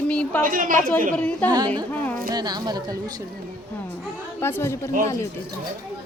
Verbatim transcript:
मी पाच पाच वाजेपर्यंत आले. हां आम्हाला चालू उशीर झाला. हां पाच वाजेपर्यंत आले होते.